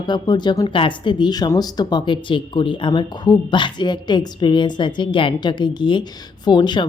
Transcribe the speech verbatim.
কাপড় যখন কাচতে দিই সমস্ত পকেট চেক করি। আমার খুব বাজে একটা এক্সপিরিয়েন্স আছে গ্যাংটকে গিয়ে। ফোন সব